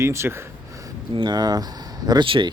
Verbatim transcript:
інших е, речей.